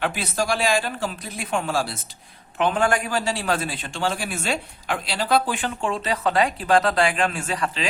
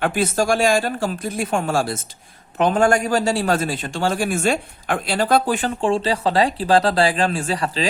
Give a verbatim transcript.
আৰু পৃষ্ঠকালীয় আয়তন completely formula based formula লাগিব এন্ড দেন ইমাজিনেশন তোমালোকে নিজে আৰু এনেকুৱা কোৱেশ্চন কৰোতে সদায় কিবা এটা ডায়াগ্ৰাম নিজে হাতেৰে